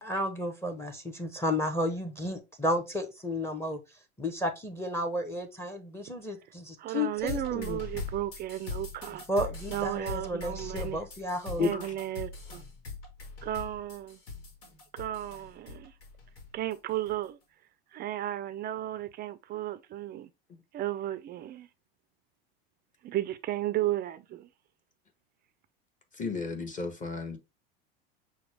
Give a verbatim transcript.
I don't give a fuck about shit you talking about. Her, you geeked. Don't text me no more. Bitch, I keep getting out work every time. Bitch, you just, just, just Hold keep on, texting me. Hold on, remove your broke ass, no car. Fuck, you no got ass relationship. No both of y'all hoes. Having ass. Gone. Gone. Can't pull up. I ain't already know they can't pull up to me ever again. Bitches can't do what I do. Female be so fun.